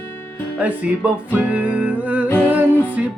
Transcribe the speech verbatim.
ไอ้สิบ่ฝืนสิ